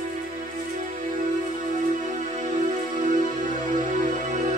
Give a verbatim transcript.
(no speech)